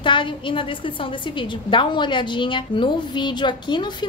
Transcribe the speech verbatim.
e na descrição desse vídeo. Dá uma olhadinha no vídeo aqui no final